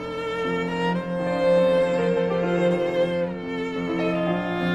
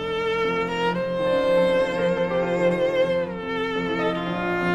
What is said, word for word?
(no speech)